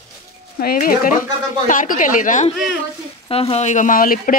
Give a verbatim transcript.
పార్కుకి వెళ్ళిరా? ఓహో, ఇక మా వాళ్ళు ఇప్పుడే